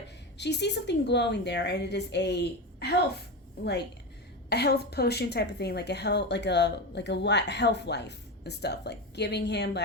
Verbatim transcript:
she sees something glowing there, and it is a health, like a health potion type of thing, like a health, like a like a li- health life and stuff, like giving him like